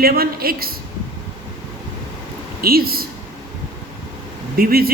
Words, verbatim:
eleven x is divisible